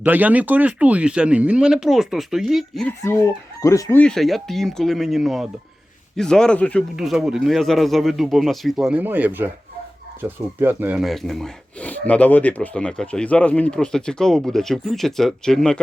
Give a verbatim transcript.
Да я не користуюся ним, він в мене просто стоїть і все. Користуюся я тим, коли мені треба. І зараз ось буду заводити. Ну я зараз заведу, бо в нас світла немає вже. Часов п'ять, мабуть, як немає. Треба води просто накачати. І зараз мені просто цікаво буде, чи включиться, чи накачати.